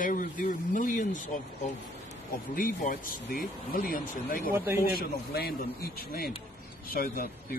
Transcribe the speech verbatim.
There were, there were millions of, of, of Levites there, millions, and they got what a portion of land on each land, so that there